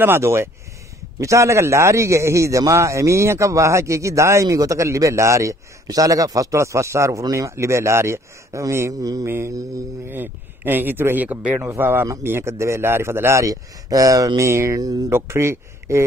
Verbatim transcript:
madoe misalaka lari ge ehi dema emihaka wahake ki daimi gotaka libe lari misalaka first class first star furuni libe lari mi mi ituru ehi ka beeno fawa mihaka debe lari fada lari mi doctor